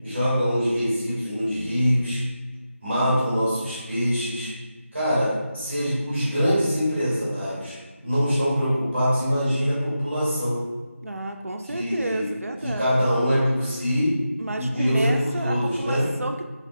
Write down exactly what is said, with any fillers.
jogam os resíduos nos rios, matam nossos peixes. Cara, se os grandes empresários não estão preocupados, imagine a população, Ah, com certeza, que, que verdade. cada um é por si e Mas Deus é por começa a todos, né? população que